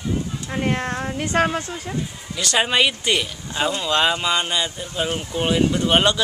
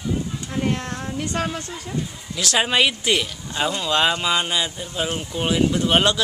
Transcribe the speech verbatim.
અને નિશાળમાં શું છે? નિશાળમાં ઈ જ તે આ હું આમાં ને કોળ બધું અલગ